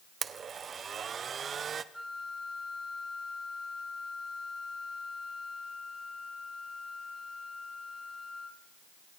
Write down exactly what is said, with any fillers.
(no speech)